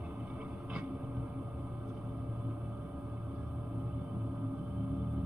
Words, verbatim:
(no speech)